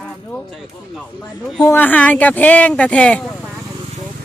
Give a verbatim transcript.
หัวอาหารกระเพงแต่แท้